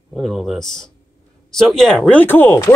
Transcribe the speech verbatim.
Look at all this. So, yeah, really cool.